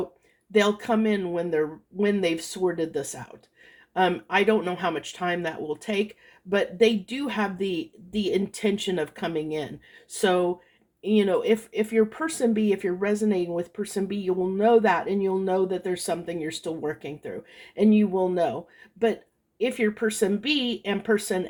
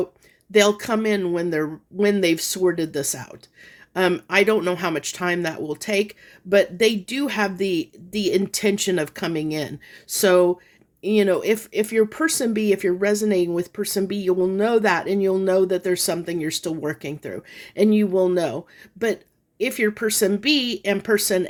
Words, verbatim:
they'll come in when they're when they've sorted this out. Um, I don't know how much time that will take, but they do have the the intention of coming in. So, you know, if if you're person B, if you're resonating with person B, you will know that, and you'll know that there's something you're still working through, and you will know. But if you're person B and person